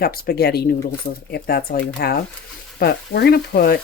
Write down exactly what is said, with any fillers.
up spaghetti noodles if that's all you have. But we're going to put